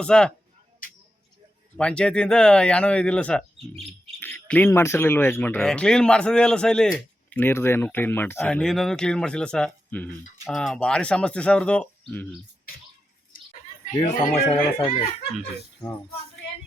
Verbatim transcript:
Sir ಪಂಚಾಯತಿಯಿಂದ ಏನೂ ಇದಿಲ್ಲ sir. Clean ಮಾಡಿಸಿರ್ಲಿಲ್ವ ಯಜಮಾನ್ರೆ? ಕ್ಲೀನ್ ಮಾಡಿಸೋದೇ ಇಲ್ಲ ಸರ್. ಇಲ್ಲಿ ನೀರ್ದು ಏನು ಕ್ಲೀನ್ ಮಾಡಿಸ ನೀರನ್ನು ಕ್ಲೀನ್ ಮಾಡಿಸಿಲ್ಲ ಸರ್. ಭಾರಿ ಸಮಸ್ಯೆ ಸರ್ ಅವ್ರದ್ದು. ನೀರು ಸಮಸ್ಯೆ ಆಗಲ್ಲ ಸರ್ ಇಲ್ಲಿ. ಹಾಂ